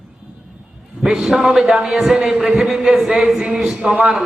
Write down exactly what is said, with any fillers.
বিশ্বনবী জানিয়েছেন এই পৃথিবীতে যে জিনিস তোমার